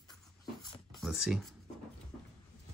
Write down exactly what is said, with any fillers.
Let's see.